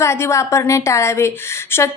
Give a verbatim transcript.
आधी वापरणे टाळावे. शक्य